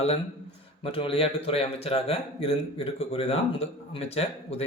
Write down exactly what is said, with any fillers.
நலன் மற்றும் விளையாட்டுத்துறை அமைச்சராக இரு இருக்கக்கூடியதான் அமைச்சர் உதய